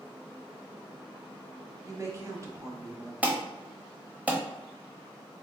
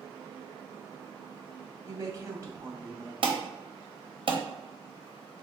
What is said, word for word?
You may count upon me, Lord.